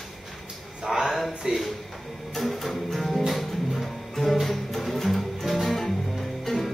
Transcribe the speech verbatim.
สามสี่